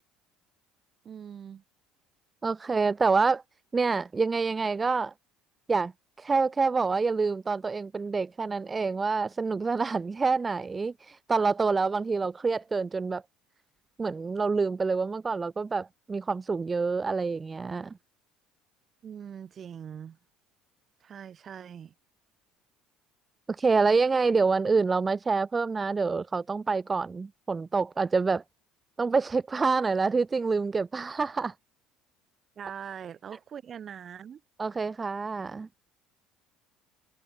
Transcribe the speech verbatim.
อืมโอเคแต่ว่าเนี่ยยังไงยังไงก็อยากแค่แค่บอกว่าอย่าลืมตอนตัวเองเป็นเด็กแค่นั้นเองว่าสนุกสนานแค่ไหนตอนเราโตแล้วบางทีเราเครียดเกินจนแบบเหมือนเราลืมไปเลยว่าเมื่อก่อนเราก็แบบมีความสุขเยอะอะไรอย่างเงี้ยอืมจริงใช่ใช่โอเคแล้วยังไงเดี๋ยววันอื่นเรามาแชร์เพิ่มนะเดี๋ยวเขาต้องไปก่อนฝนตกอาจจะแบบต้องไปเช็คผ้าหน่อยแล้วที่จริงลืมเก็บผ้า ได้แล้วคุยกันนะโอเคค่ะ